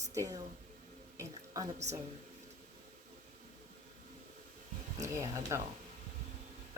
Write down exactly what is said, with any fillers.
still and unobserved. Yeah, I know.